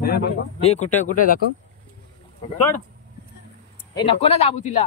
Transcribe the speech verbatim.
हे कुठे कुठे दाखव सोड हे नको ना दाबू तिला